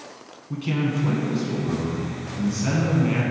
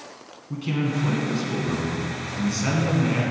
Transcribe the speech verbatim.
We can inflate this balloon and send the man